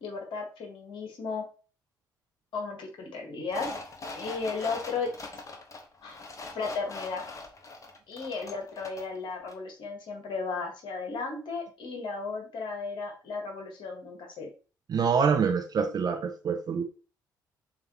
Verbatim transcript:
libertad, feminismo o multiculturalidad. Y el otro, fraternidad. Y el otro era la revolución siempre va hacia adelante. Y la otra era la revolución nunca se... No, ahora me mezclaste las respuestas.